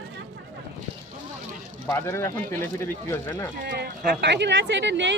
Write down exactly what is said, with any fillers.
বাজারে এখন তেলে পিঠে বিক্রি হচ্ছে না?